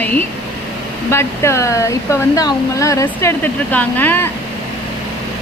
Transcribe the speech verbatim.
But இப்போ வந்து அவங்கெல்லாம் ரெஸ்ட் எடுத்துகிட்டு இருக்காங்க.